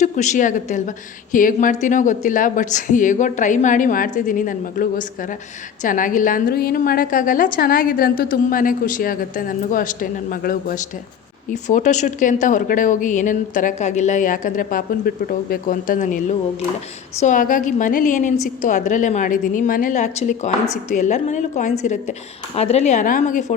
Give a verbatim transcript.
ಖುಷಿ ಆಗುತ್ತೆ ಅಲ್ವಾ. ಹೇಗೆ ಮಾಡ್ತೀನೋ ಗೊತ್ತಿಲ್ಲ, ಬಟ್ ಹೇಗೋ ಟ್ರೈ ಮಾಡಿ ಮಾಡ್ತಿದ್ದೀನಿ ನನ್ನ ಮಗಳಿಗೋಸ್ಕರ. ಚೆನ್ನಾಗಿಲ್ಲ ಅಂದರೂ ಏನೂ ಮಾಡೋಕ್ಕಾಗಲ್ಲ, ಚೆನ್ನಾಗಿದ್ರಂತೂ ತುಂಬಾ ಖುಷಿ ಆಗುತ್ತೆ. ನನಗೂ ಅಷ್ಟೇ, ನನ್ನ ಮಗಳಿಗೂ ಅಷ್ಟೇ. ಈ ಫೋಟೋಶೂಟ್ಗೆ ಅಂತ ಹೊರಗಡೆ ಹೋಗಿ ಏನೇನು ತರೋಕ್ಕಾಗಿಲ್ಲ, ಯಾಕಂದರೆ ಪಾಪನ ಬಿಟ್ಬಿಟ್ಟು ಹೋಗಬೇಕು ಅಂತ ನಾನು ಎಲ್ಲೂ ಹೋಗಲಿಲ್ಲ. ಸೊ ಹಾಗಾಗಿ ಮನೇಲಿ ಏನೇನು ಸಿಕ್ತೋ ಅದರಲ್ಲೇ ಮಾಡಿದ್ದೀನಿ. ಮನೇಲಿ ಆ್ಯಕ್ಚುಲಿ ಕಾಯಿನ್ಸ್ ಸಿಕ್ತು, ಎಲ್ಲರ ಮನೇಲೂ ಕಾಯಿನ್ಸ್ ಇರುತ್ತೆ, ಅದರಲ್ಲಿ ಆರಾಮಾಗಿ ಫೋಟೋ